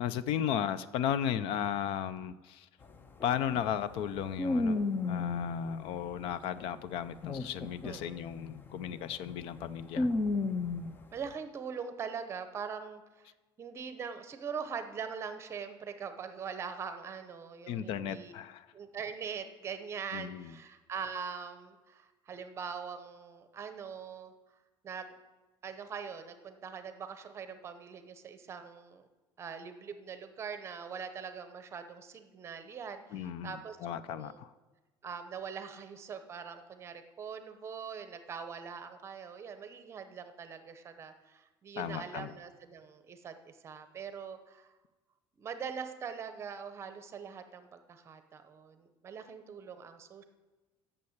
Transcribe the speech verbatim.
Ah, sa tingin mo, ah, sa panahon ngayon, um, paano nakakatulong yung ano, Hmm. ah, o nakakaadlang ang paggamit ng social Opo. media sa inyong komunikasyon bilang pamilya? Hmm. Malaking tulong talaga parang hindi na siguro hadlang lang siyempre kapag wala kang ano, yung Internet. hindi internet ganyan. Mm. Um, halimbawang ano, nag-ano kayo, nagpunta ka nagbakasyon kayo ng pamilya niyo sa isang, ah, liblib na lugar na wala talagang masyadong signal, 'yan. Mm, Tapos tama, yung, tama. um, nawala kayo sa parang kunyari convoy, nagkawalaan kayo, 'yan magiging hadlang talaga siya na 'di niyo na Tama, alam tama. nasaan ang isa't isa. Pero madalas talaga o halos sa lahat ng pagkakataon, malaking tulong ang so